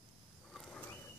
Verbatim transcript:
(no speech)